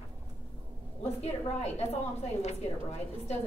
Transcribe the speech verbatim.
Let's get it right. That's all I'm saying. Let's get it right. This doesn't